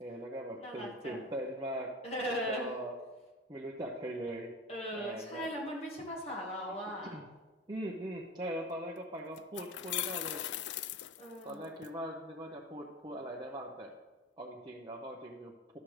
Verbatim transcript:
เออแล้วก็แบบน่าตื่นรักจังตื่นเต้นมากเแล้วก็ออไม่รู้จักใครเลยเอออะไรอย่างใช่เงี้ยแล้วมันไม่ใช่ภาษาเราอ่ะอืมอืมใช่แล้วตอนแรกก็ไปก็พูดพูดไม่ได้เลยเอตอนแรกคิดอว่านึกว่าจะพูดพูดอะไรได้บ้างแต่เอาจริงๆแล้วก็จริงคือพู